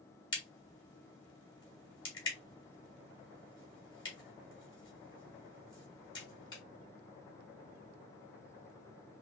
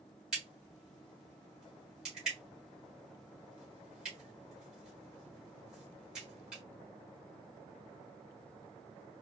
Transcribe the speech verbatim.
(no speech)